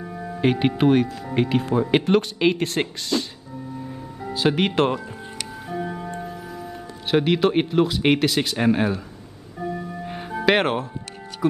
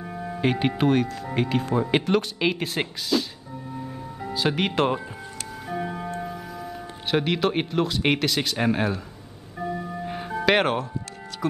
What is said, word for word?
eighty-two, eighty-four. It looks eighty-six. So dito, so dito it looks eighty-six milliliters. Pero, kung